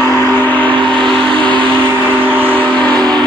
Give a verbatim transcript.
(no speech)